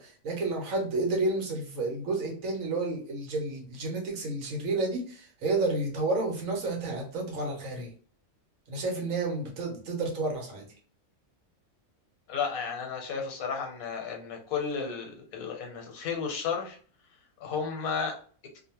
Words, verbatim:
لكن لو حد قدر يلمس الف- الجزء التاني اللي هو ال- الج- الجينيتكس الشريرة دي، هيقدر يطورها وفي نفس الوقت هتضغط على الخيرية. انا شايف ان هي بت- تقدر تورث عادي. لا يعني انا شايف الصراحه ان ان كل ال... ال... ان الخير والشر هما